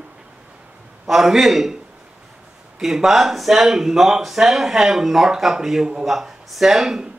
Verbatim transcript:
और विल के बाद shall not shall have not का प्रयोग होगा। शैल